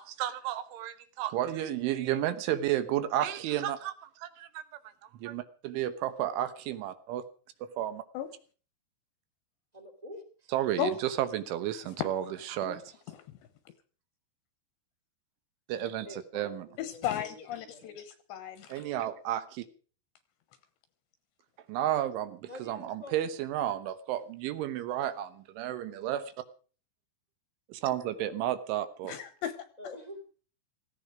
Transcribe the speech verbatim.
Started about horny talk. What you you you're meant to be a good Aki, man. I'm trying to remember my number. You're meant to be a proper Aki, man. No performer. Oh. Sorry, oh. You're just having to listen to all this shit. Bit of entertainment. It's fine, honestly, it's fine. Anyhow, Aki. No, I'm, because I'm I'm pacing around. I've got you in my right hand and her in my left. It sounds a bit mad, that, but